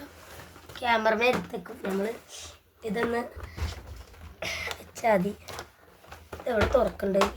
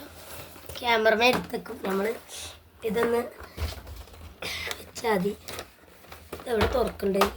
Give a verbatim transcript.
Camera എടുത്തേക്കും നമ്മൾ ഇതൊന്ന് വെച്ചാൽ മതി. ഇതെവിടെ തുറക്കണ്ടേ?